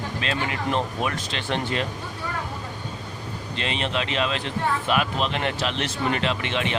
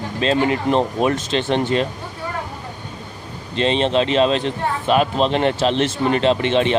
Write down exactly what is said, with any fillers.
બે મિનિટનો hold station છે, જે અહીંયા ગાડી આવે છે સાત વાગ્યાને ચાલીસ મિનિટે આપણી ગાડી